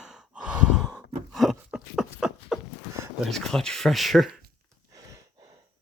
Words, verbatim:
There's clutch pressure.